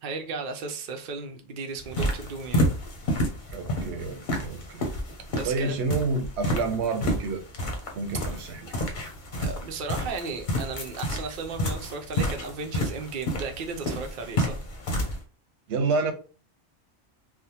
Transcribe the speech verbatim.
هيرجع على اساس فيلم جديد اسمه دكتور دوم يعني. اوكي اوكي اوكي بس طيب كانت شنو افلام مارفل كده ممكن ترشح لي؟ بصراحة يعني أنا من أحسن أفلام مارفل اللي اتفرجت عليه كان افنجرز إم جيم، ده أكيد أنت اتفرجت عليه صح؟ يلا انا